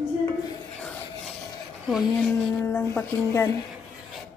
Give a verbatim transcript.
Huwag niyan lang pakinggan.